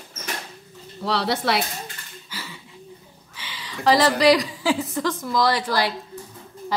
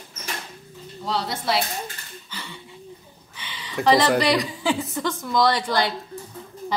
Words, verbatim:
Wow, that's like... I love babe. It's so small. It's like...